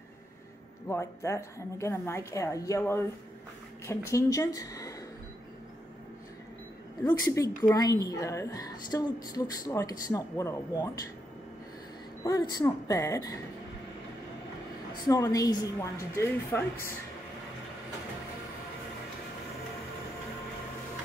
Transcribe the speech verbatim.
like that, and we're going to make our yellow contingent. It looks a bit grainy though, still looks, looks like it's not what I want, but it's not bad. It's not an easy one to do, folks.